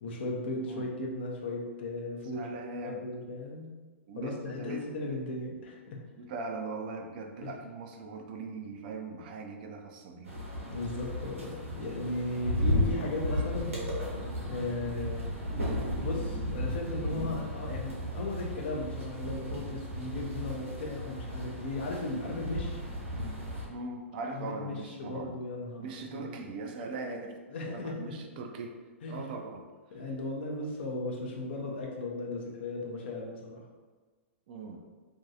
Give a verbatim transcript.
وشوية بيض شوية و- جبنة شوية آه، فول شوية سلام. فلافل فاهم. خلاص بص انت انت لسه لسه في الدنيا. فعلا والله بجد الاكل المصري برضه ليه فاهم حاجه كده خاصه بيه. بالظبط والله. يعني في في حاجات مثلا آه، بص انا شايف ان هو اه يعني اول زي الكلام بصراحه اللي هو بطاطس وجبنه وبتاع ومش عارف ايه، عارف ال- عارف المش. مم. عارف بحب طبعا المش المش طبعا. برضه، يا نهار مش ابيض. تركي يا سلام. تعرف المش التركي؟ اه طبعا. اللي والله بص هو مش مش مجرد اكل، والله ده ذكريات ومشاعر بصراحه. مم.